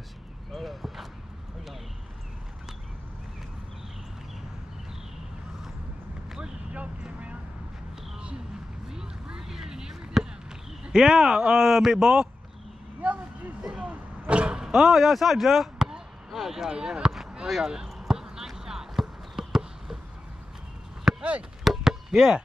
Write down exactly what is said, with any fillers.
Yeah, uh, meatball. Yeah, but you see those... Oh, yeah, outside, Joe. I got it, yeah. I got it. Nice shot. Hey. Yeah.